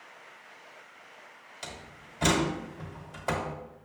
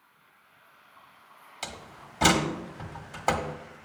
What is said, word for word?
(no speech)